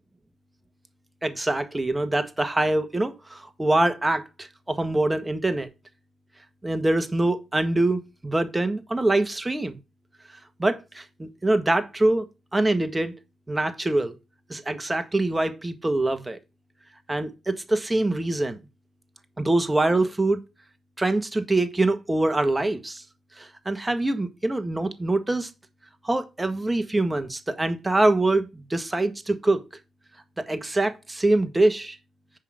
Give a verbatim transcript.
Exactly, you know, that's the high, you know, war act of a modern internet. And there is no undo button on a live stream. But you know, that true, unedited, natural is exactly why people love it. And it's the same reason those viral food trends to take, you know, over our lives. And have you, you know, not noticed how every few months the entire world decides to cook the exact same dish?